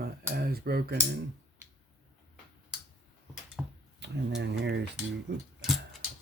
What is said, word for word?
as broken in. And then here's the, oops,